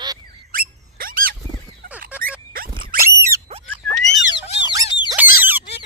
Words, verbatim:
(no speech)